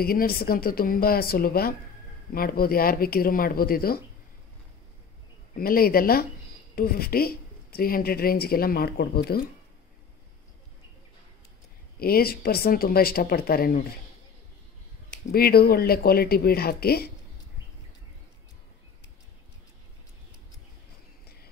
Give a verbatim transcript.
ಬಿಗಿನರ್ಸ್ಗಂತೂ ತುಂಬ ಸುಲಭ ಮಾಡ್ಬೋದು, ಯಾರು ಬೇಕಿದ್ರೂ ಮಾಡ್ಬೋದು ಇದು. ಆಮೇಲೆ ಇದೆಲ್ಲ two fifty three hundred ರೇಂಜ್ಗೆಲ್ಲ ಮಾಡಿಕೊಡ್ಬೋದು. Age person ತುಂಬ ಇಷ್ಟಪಡ್ತಾರೆ ನೋಡಿರಿ. ಬೀಡು ಒಳ್ಳೆ ಕ್ವಾಲಿಟಿ ಬೀಡ್ ಹಾಕಿ